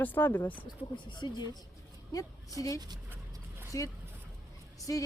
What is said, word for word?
Расслабилась? Успокойся. Сидеть. Нет, сидеть. Сидеть. Сидеть.